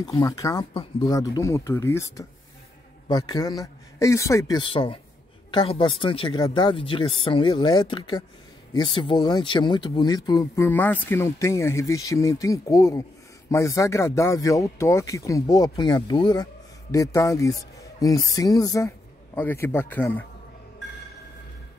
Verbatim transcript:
Com uma capa do lado do motorista. Bacana. É isso aí, pessoal. Carro bastante agradável, direção elétrica. Esse volante é muito bonito, por, por mais que não tenha revestimento em couro, mas agradável ao toque, com boa punhadura. Detalhes em cinza. Olha que bacana.